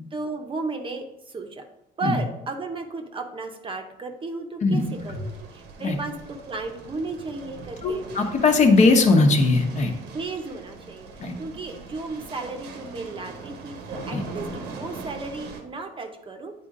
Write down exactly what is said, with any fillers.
तो वो मैंने सोचा। हुँ, पर हुँ। अगर मैं खुद अपना स्टार्ट करती हूँ तो हुँ, कैसे हुँ। करूँगी? मेरे राइट। पास तो क्लाइंट होने चाहिए तो करके। आपके पास एक बेस होना चाहिए। राइट, बेस होना चाहिए, राइट। क्योंकि जो सैलरी जो मैं लाती थी तो हुँ, एटलीस्ट वो सैलरी ना टच करूँ,